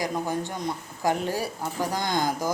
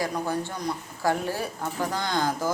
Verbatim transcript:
கொஞ்சம் கல் அப்போ தான் தோசை